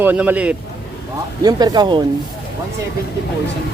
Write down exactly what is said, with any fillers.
Na maliit. Yung per kahon? one seventy po.